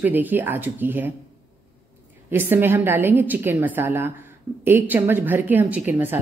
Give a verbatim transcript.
पे देखिए आ चुकी है। इस समय हम डालेंगे चिकन मसाला, एक चम्मच भर के हम चिकन मसाला